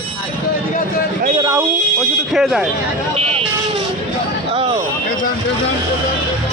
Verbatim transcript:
এই যে রাহু ও শুধু খেয়ে যায়। ও